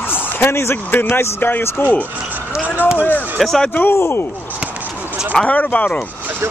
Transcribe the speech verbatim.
Kenny's like the nicest guy in school. You don't know him. Yes, I do. I heard about him.